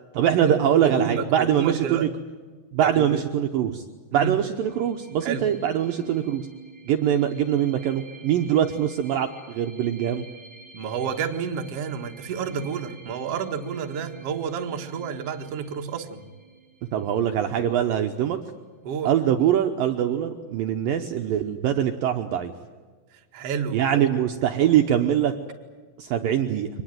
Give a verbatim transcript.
طب احنا هقول لك على حاجه، بعد ما مشي توني بعد ما مشي توني كروس بعد ما مشي توني كروس بسيطه ايه بعد ما مشي توني كروس جبنا جبنا مين مكانه؟ مين دلوقتي في نص الملعب غير بلينجهام؟ ما هو جاب مين مكانه؟ ما انت في اردا جولر، ما هو اردا جولر ده هو ده المشروع اللي بعد توني كروس اصلا. طب هقول لك على حاجه بقى اللي هيصدمك، اردا جولر اردا جولر من الناس اللي البدني بتاعهم ضعيف. حلو، يعني مستحيل يكمل لك سبعين دقيقه.